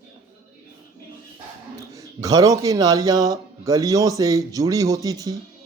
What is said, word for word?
घरों की नालियाँ गलियों से जुड़ी होती थी।